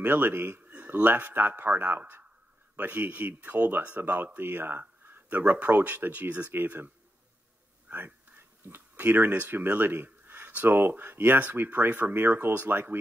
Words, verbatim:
Humility left that part out, but he he told us about the uh, the reproach that Jesus gave him. Right, Peter in his humility. So yes, we pray for miracles like we.